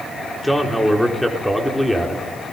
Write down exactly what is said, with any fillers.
John, however, kept doggedly at it,